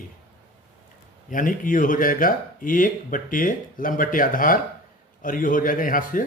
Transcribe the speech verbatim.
यानी कि ये हो जाएगा एक बट्टे लंब बट्टे आधार और ये हो जाएगा यहाँ से